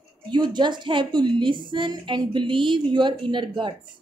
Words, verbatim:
You just have to listen and believe your inner guts.